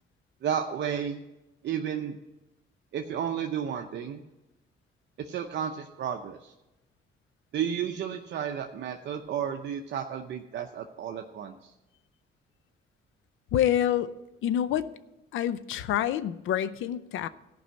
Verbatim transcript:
That way, even if you only do one thing, it still counts as progress. Do you usually try that method or do you tackle big tasks at all at once? Well, you know what? I've tried breaking tasks